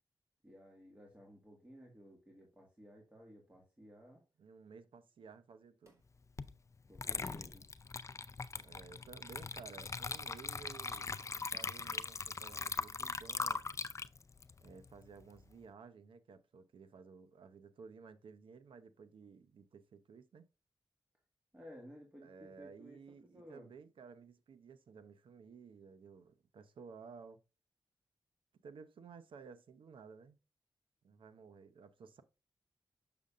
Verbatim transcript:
E aí gastava um pouquinho, né? Que eu queria passear e tal, ia passear. Em um mês passear e fazer tudo. É, eu também, cara. Um mês eu parei mesmo acompanhando é, fazer algumas viagens, né? Que a pessoa queria fazer a vida todinha, mas não teve dinheiro, mas depois de, de ter feito isso, né? É, né? Depois de ter é, feito e, isso, pessoa... e também, cara, me despedir assim da minha família, do pessoal. Que também a pessoa não vai sair assim do nada, né? Não vai morrer. A pessoa sabe.